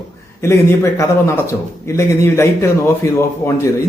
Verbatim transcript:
ഇല്ലെങ്കിൽ നീ പോയി കഥ വന്ന് അടച്ചോ, ഇല്ലെങ്കിൽ നീ ലൈറ്റ് ഒന്ന് ഓഫ് ചെയ്ത് ഓഫ് ഓൺ ചെയ്തോ.